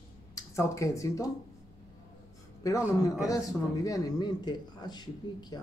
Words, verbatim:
South Kensington, però non mi, adesso non mi viene in mente. Ah, ci picchia.